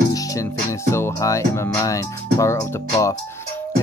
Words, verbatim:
confusion, feeling so high in my mind. Power of the pop.